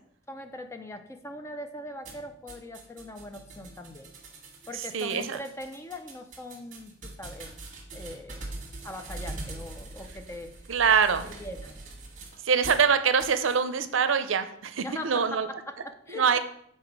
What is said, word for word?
son entretenidas. Quizás una de esas de vaqueros podría ser una buena opción también. Porque sí, son esa... entretenidas y no son, tú sabes, eh, avasallantes o, o que te... Claro. Si en esa de vaqueros sí es solo un disparo y ya. no, no, no hay